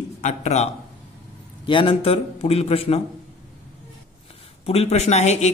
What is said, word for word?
अठरा. यानंतर पुढील प्रश्न पुढील प्रश्न आहे एक